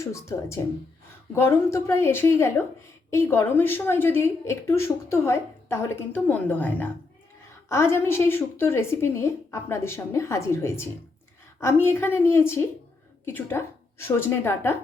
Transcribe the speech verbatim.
সুস্থ আছেন। গরম তো প্রায় এসেই গেল। এই গরমের সময় যদি একটু শুক্তো হয় তাহলে কিন্তু মন্দ হয় না। আজ আমি সেই শুক্তোর রেসিপি নিয়ে আপনাদের সামনে হাজির হয়েছি। আমি এখানে নিয়েছি কিছুটা সজনে ডাঁটা,